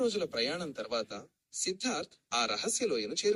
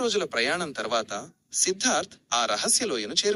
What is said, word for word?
రోజుల ప్రయాణం తర్వాత సిద్ధార్థ్ ఆ రహస్య లోయను చేరు